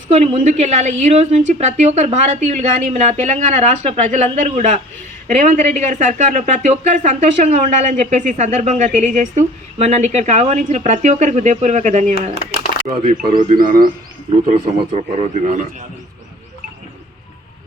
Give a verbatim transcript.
తీసుకొని ముందుకెళ్ళాలి. ఈ రోజు నుంచి ప్రతి ఒక్కరు భారతీయులు కానీ మన తెలంగాణ రాష్ట్ర ప్రజలందరూ కూడా రేవంత్ రెడ్డి గారి సర్కార్లో ప్రతి ఒక్కరు సంతోషంగా ఉండాలని చెప్పేసి ఈ సందర్భంగా తెలియజేస్తూ మన ఇక్కడికి ఆహ్వానించిన ప్రతి ఒక్కరికి హృదయపూర్వక ధన్యవాదాలు. ఉగాది పర్వదినాన, నూతన సంవత్సర పర్వదినాన